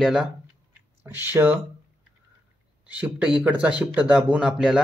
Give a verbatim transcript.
आपल्याला श शिफ्ट इकडचा शिफ्ट दाबून आपल्याला